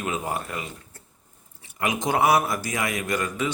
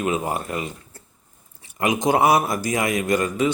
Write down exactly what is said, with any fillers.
விடுவார்கள். அல் குர்ஆன் அத்தியாயம் இரண்டு